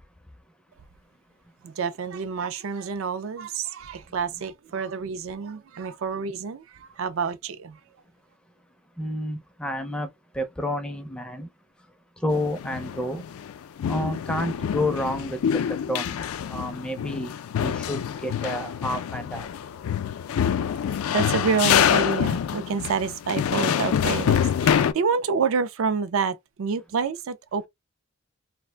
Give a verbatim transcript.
Definitely mushrooms and olives, a classic for the reason. I mean, for a reason. How about you? Mm, I'm a pepperoni man, through and through. Uh, can't go wrong with the pepperoni. Uh, maybe we should get a half and half. That's a brilliant idea. We can satisfy both our cravings. Do you want to order from that new place that opened?